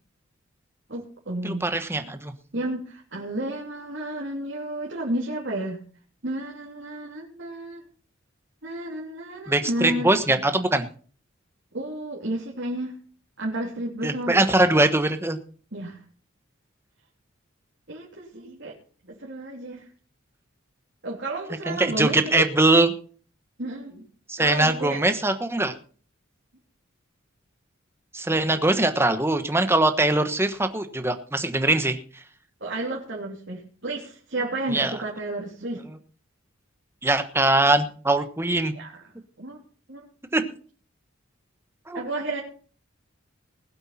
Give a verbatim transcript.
Oh, Tapi lupa oh. refnya. Aduh. Yang I lay my love on you itu lagunya siapa ya? Na na na na na na na na Backstreet na. Boys nggak? Atau bukan? Uh, iya sih kayaknya antara Street Boys Ya, sama antara dua itu. Ya, itu sih kayak seru aja. Oh, kalau Ya kan kayak Joget Abel, Hmm. Selena Kalau Gomez aku nggak. Selena Gomez nggak terlalu. Cuman kalau Taylor Swift aku juga masih dengerin sih. Oh, I love Taylor Swift. Please, siapa yang nggak Ya. suka Taylor Swift? Ya kan, Our Queen. Ya. Aku akhirnya